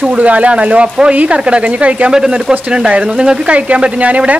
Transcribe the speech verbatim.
ചൂടുകാലാണല്ലോ. അപ്പോൾ ഈ കർക്കിടകഞ്ഞി കഴിക്കാൻ പറ്റുന്ന ഒരു ക്വസ്റ്റ്യൻ ഉണ്ടായിരുന്നു. നിങ്ങൾക്ക് കഴിക്കാൻ പറ്റും. ഞാനിവിടെ